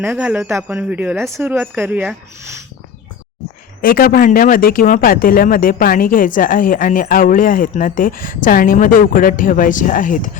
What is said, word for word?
न घालवता आपण व्हिडिओला सुरुवात करूया। एका भांड्यामध्ये किंवा पातेल्यामध्ये पाणी घ्यायचं आहे आणि आवळे आहेत ना ते चाळणीमध्ये उकडत ठेवायचे आहेत।